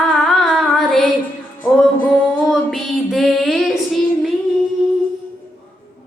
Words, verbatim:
রে ও গো বিদেশিনী।